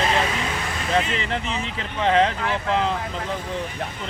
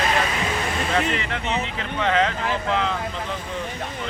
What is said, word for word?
ਵੈਸੇ ਇਹਨਾਂ ਦੀ ਇੰਨੀ ਕਿਰਪਾ ਹੈ ਜੋ ਆਪਾਂ ਮਤਲਬ